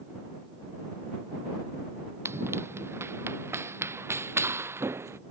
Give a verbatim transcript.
(no speech)